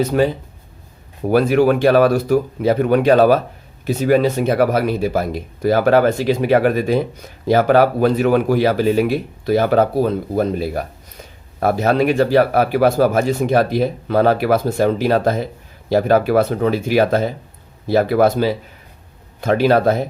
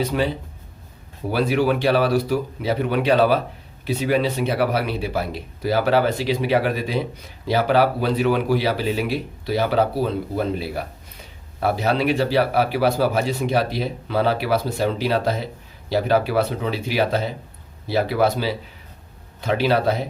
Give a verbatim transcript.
इसमें one zero one के अलावा दोस्तों या फिर वन के अलावा किसी भी अन्य संख्या का भाग नहीं दे पाएंगे। तो यहाँ पर आप ऐसे केस में क्या कर देते हैं, यहाँ पर आप वन जीरो वन को ही यहाँ पे ले लेंगे, तो यहाँ पर आपको वन वन मिलेगा। आप ध्यान देंगे जब भी आप, आपके पास में अभाज्य संख्या आती है, माना आपके पास में सेवनटीन आता है या फिर आपके पास में ट्वेंटी थ्री आता है या आपके पास में थर्टीन आता है,